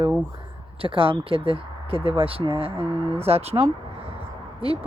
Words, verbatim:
Czekałam, kiedy, kiedy właśnie zaczną. I